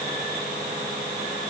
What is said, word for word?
(no speech)